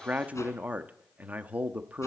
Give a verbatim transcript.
graduate in art, and I hold a